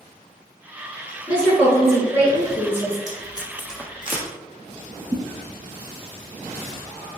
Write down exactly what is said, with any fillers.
Mister Fulton seemed greatly pleased with it.